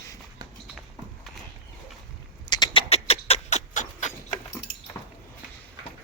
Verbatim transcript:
(no speech)